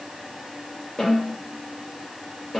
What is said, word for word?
(no speech)